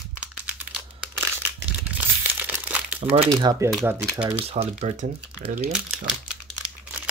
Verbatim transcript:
I'm already happy I got the Tyrese Haliburton earlier, so